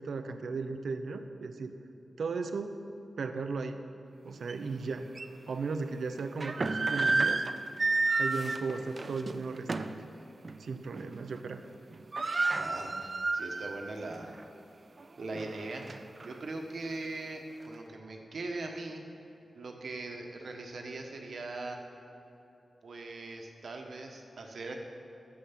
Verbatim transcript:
cierta cantidad de límite de dinero, es decir, todo eso, perderlo ahí, o sea, y ya, o menos de que ya sea como que los últimos días, ahí ya no puedo gastar todo el dinero restante, sin problemas, yo creo. Sí, está buena la, la idea. Yo creo que con lo que me quede a mí, lo que realizaría sería, pues, tal vez hacer